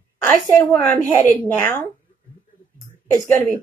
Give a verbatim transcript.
I say where I'm headed now is going to be